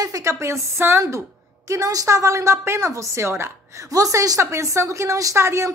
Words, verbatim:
fica pensando que não está valendo a pena você orar. Você está pensando que não está adiantando